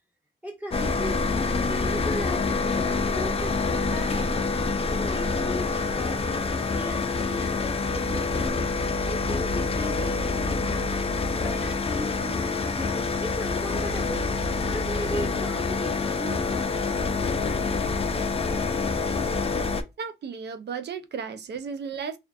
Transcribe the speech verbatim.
A crisis is usually identified as when a child reacts unexpectedly and unpreparedly to an environment that is uncomfortable or maybe totally unexpected. Exactly, a budget crisis is less